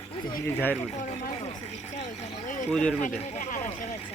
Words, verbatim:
জাহের মধ্যে পুজোর মধ্যে